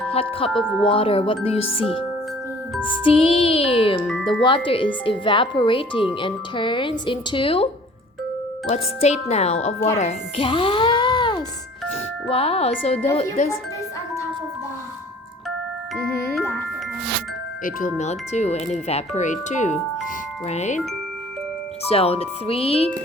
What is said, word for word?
Hot cup of water, what do you see? Steam. The water is evaporating and turns into what state now of water? Gas. Gas. Wow. So th- if you this. Put this on top of the mm-hmm. gas, it will melt too and evaporate too, right? So the three